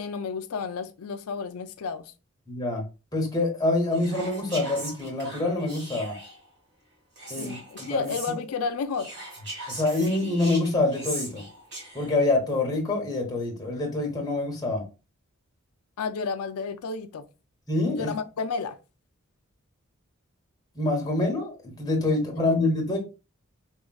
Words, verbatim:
no me gustaban las, los sabores mezclados. Ya, pues que a mí, a mí solo me gustaba el barbecue, el natural no me gustaba. El, el Sí, el barbecue, barbecue era el mejor. o sea, y, y no me gustaba el de todito, porque había todo rico y de todito. El de todito no me gustaba. Ah, yo era más de todito. ¿Sí? Yo era Es más comela. más gomelo, de todito, para mí el de todito.